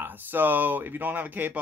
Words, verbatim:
So if you don't have a capo,